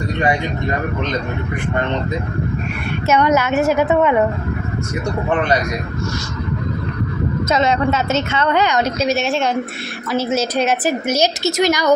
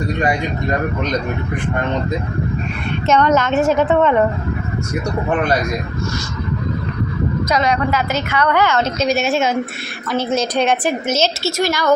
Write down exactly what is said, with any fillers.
কিছু আয়োজন কিভাবে করলে তুমি একটু সময়ের মধ্যে? কেমন লাগছে সেটা তো বলো। সে তো খুব ভালো লাগছে। চলো এখন তাড়াতাড়ি খাও। হ্যাঁ অনেকটা বেজে গেছে, কারণ অনেক লেট হয়ে গেছে। লেট কিছুই না, ও